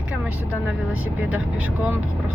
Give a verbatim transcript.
Ми сюди на велосипедах пішком